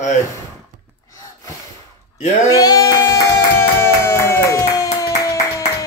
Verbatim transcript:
Hey. Yay! Yay!